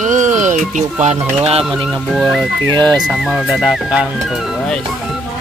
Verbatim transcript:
Eh, tiupan heula mending ngebuat kieu sambal dadakan tuh guys.